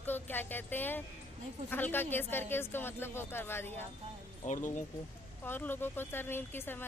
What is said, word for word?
को क्या कहते हैं, हल्का केस करके उसको मतलब वो करवा दिया। और लोगों को और लोगों को सर नींद की समय